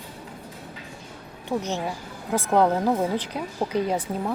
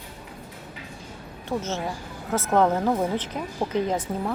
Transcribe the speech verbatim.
Тут вже розклали новиночки, поки я знімаю.